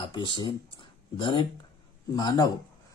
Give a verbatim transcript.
આપે છે. દરેક માનવ